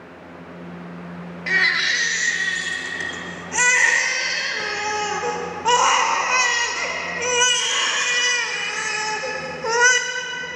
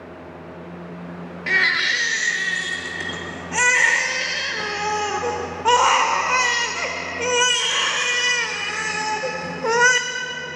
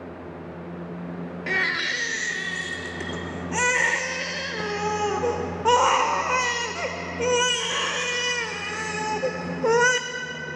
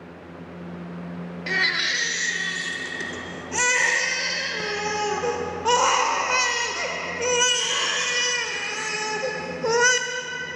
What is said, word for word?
(no speech)